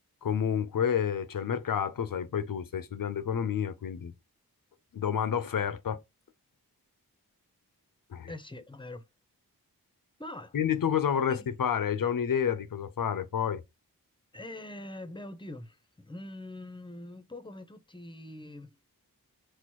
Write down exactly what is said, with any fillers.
Comunque c'è il mercato, sai, poi tu stai studiando economia, quindi domanda-offerta. Eh sì, è vero. Ma, Quindi tu cosa eh, vorresti fare? Hai già un'idea di cosa fare poi? eh, beh, oddio, Mm, un po' come tutti,